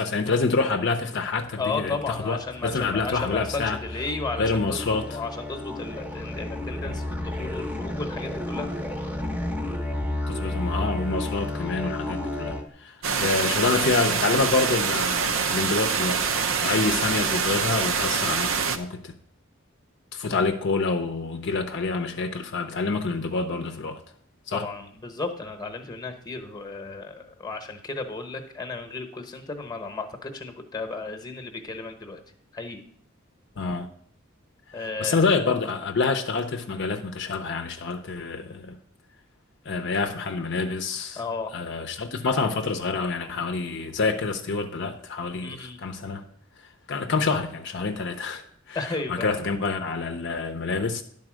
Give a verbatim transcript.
مثلا انت لازم تروح قبلها تفتح حاجتك، اه دي طبعا، بتاخد وقت، عشان لازم عشان قبلها تروح عشان ما قبلها يحصلش بساعه، ديلي، غير وعلشان المواصلات. وعشان تظبط ال- ال- الاتندنس في الدخول والخروج والحاجات دي كلها. تظبط معاها والمواصلات كمان والحاجات دي كلها. آه، شغاله فيها بتعلمك برضه ال- الانضباط في الوقت. اي ثانيه تضربها وتاثر على نفسك، ممكن تت- تفوت عليك كولا ويجيلك عليها مشاكل، فبتعلمك الانضباط برضه في الوقت، صح؟ طبعا بالظبط، انا اتعلمت منها كتير، و- وعشان كده بقول لك انا من غير الكول سنتر ما ما اعتقدش ان كنت هبقى زين اللي بيكلمك دلوقتي حقيقي. اه. بس انا زيك آه، برضه قبلها اشتغلت في مجالات متشابهه، يعني اشتغلت آه، بياع في محل ملابس. اه. آه، اشتغلت في مطعم فترة صغيرة أوي، يعني حوالي زيك كده ستيوارد، بدأت حوالي في م-م. كام سنة، كان كام شهر، يعني شهرين ثلاثة. وبعد كده ايوه. رحت جاي مغير على الملابس.